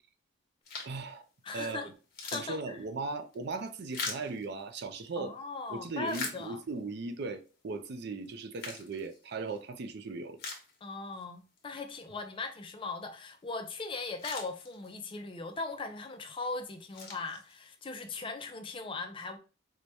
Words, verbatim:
呃，怎么说呢？我妈，我妈她自己很爱旅游啊。小时候，我哦，记得有一怪不得。有一次五一，对我自己就是在家写作业，她然后她自己出去旅游了。哦，那还挺哇，你妈挺时髦的。我去年也带我父母一起旅游，但我感觉他们超级听话，就是全程听我安排。